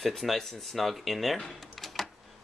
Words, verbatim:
Fits nice and snug in there.